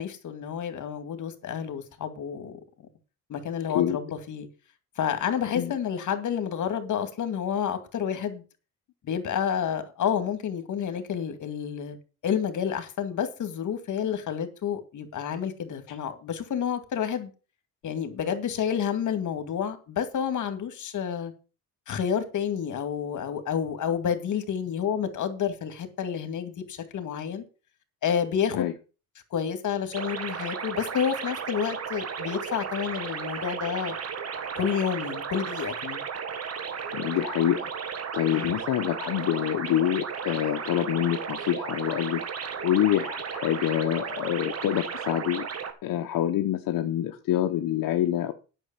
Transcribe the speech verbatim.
نِفْسه إن هو يبقى موجود وسط أهله وأصحابه والمكان اللي هو أكيد. اتربّى فيه، فأنا باحس إمم. إن الحد اللي متغرّب ده أصلًا هو أكتر واحد بيبقى آه، ممكن يكون هناك ال ال المجال أحسن، بس الظروف هي اللي خلّته يبقى عامل كده، فأنا باشوف إن هو أكتر واحد يعني بجد شايل هَم الموضوع، بس هو ما عندوش خيار تاني أو أو أو أو بديل تاني، هو متقدّر في الحتّة اللي هناك دي بشكل معيّن، آآ بياخد أيوه. فلوس كويسة علشان يبني حياته، بس هو في نفس الوقت بيدفع تَمَن الموضوع ده كل يوم يعني، كل دقيقة كمان. دي حقيقة. طيب مثلًا لو حد جه آآ طلب منِّك نصيحة أو قال لِك قولي لي حاجة آآ تقدر تساعده آآ حوالين مثلًا اختيار العيلة